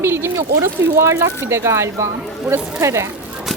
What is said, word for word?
Bilgim yok. Orası yuvarlak bir de galiba. Burası kare.